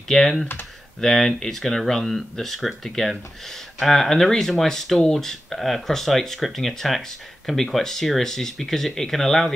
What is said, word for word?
again, then it's going to run the script again. Uh, and the reason why stored uh, cross-site scripting attacks can be quite serious is because it, it can allow the